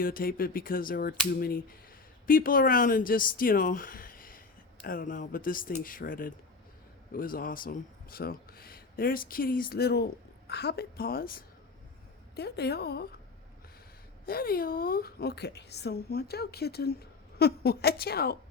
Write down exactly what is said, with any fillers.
videotape it because there were too many people around and just, you know, I don't know, but this thing shredded. It was awesome. So there's Kitty's little hobbit paws. There they are. There they are. Okay, so watch out, kitten. Watch out.